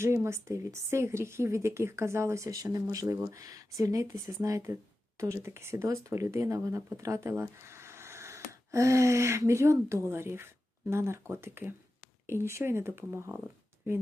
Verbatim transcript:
від всіх гріхів, від яких казалося, що неможливо звільнитися. Знаєте, теж таке свідоцтво. Людина, вона потратила е, мільйон доларів на наркотики. І нічого їй не допомагало.